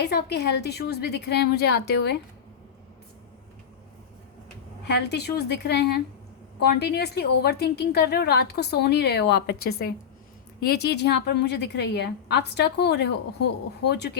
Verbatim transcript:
Guys आपके health issues भी दिख रहे हैं मुझे आते हुए, हेल्थ इश्यूज दिख रहे हैं। कॉन्टिन्यूसली ओवर थिंकिंग कर रहे हो, रात को सो नहीं रहे हो आप अच्छे से, ये चीज़ यहाँ पर मुझे दिख रही है। आप स्टक हो रहे हो हो, हो चुके